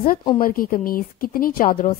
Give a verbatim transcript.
इज्जत उमर की कमीज कितनी चादरों